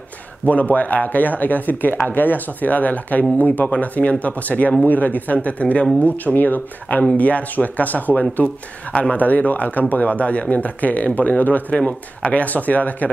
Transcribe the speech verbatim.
Bueno, pues aquellas, hay que decir que aquellas sociedades en las que hay muy pocos nacimientos pues serían muy reticentes, tendrían mucho miedo a enviar su escasa juventud al matadero, al campo de batalla, mientras que en, en el otro extremo, aquellas sociedades que